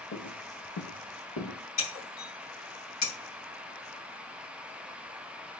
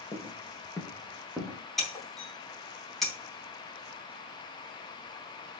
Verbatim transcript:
(no speech)